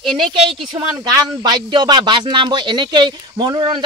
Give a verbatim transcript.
এনেকেই কিছুমান গান বাদ্য বা বাজনা এনেকেই মনোৰঞ্জন